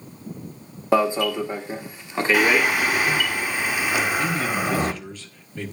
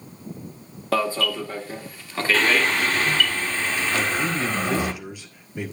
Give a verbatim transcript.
Uh, it's all back there. Okay, you ready?